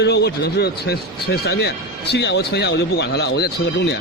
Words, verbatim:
所以说我只能是存存三遍，起点我存一下我就不管它了，我再存个终点。